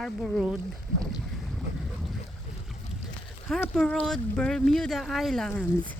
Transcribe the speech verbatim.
Harbor Road. Harbor Road, Bermuda Islands.